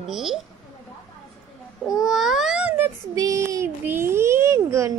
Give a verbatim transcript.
Baby? Wow, that's baby. Galing.